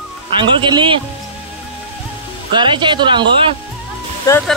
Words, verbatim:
आंघोळ केली? करायची आहे तुला आंघोळ? तर